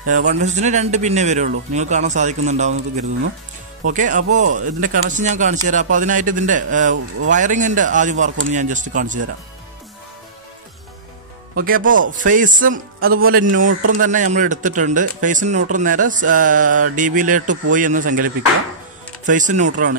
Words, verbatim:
One way സ്വിച്ചിന് രണ്ട് പിന്നേ വരുള്ളൂ. നിങ്ങൾ കാണാൻ സാധിക്കുന്നുണ്ടാവുമെന്ന് കരുതുന്നു. ഓക്കെ, അപ്പോൾ ഇതിന്റെ കണക്ഷൻ ഞാൻ കാണിച്ചു തരാം. അപ്പോൾ അതിനായിട്ട് ഇതിന്റെ വയറിങ്ങിന്റെ ആദ്യം വർക്കൊന്ന് ഞാൻ ജസ്റ്റ് കാണിച്ചു തരാം. ഓക്കെ, അപ്പോൾ ഫേസും അതുപോലെ ന്യൂട്രും തന്നെ നമ്മൾ എടുത്തിട്ടുണ്ട്. ഫേസും ന്യൂട്രും നേരെ ഡി ബിയിലോട്ട് പോയി എന്ന് സങ്കല്പിക്കുക. ഫേസും ന്യൂട്രാണ്.